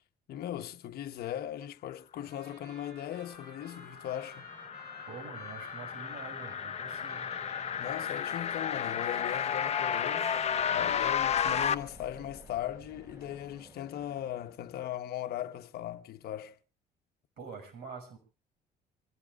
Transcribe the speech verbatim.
E, meu, se tu quiser, a gente pode continuar trocando uma ideia sobre isso. O que que tu acha? Pô, mano, eu acho massa demais, velho. Vamos pra cima. Não, certinho então, mano. Agora eu vou ajudar na correr. Aí eu te mando uma mensagem mais tarde e daí a gente tenta, tenta arrumar um horário pra se falar. O que que tu acha? Pô, acho massa.